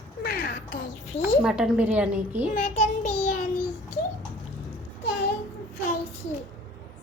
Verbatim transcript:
mutton బిర్యానీకి mutton బిర్యానీకి